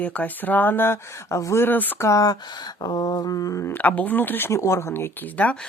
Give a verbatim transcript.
якась рана, виразка або внутрішній орган якийсь. Да?